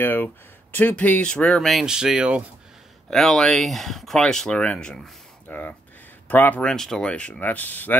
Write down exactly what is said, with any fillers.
Two-piece rear main seal L A Chrysler engine. Uh, proper installation. That's that.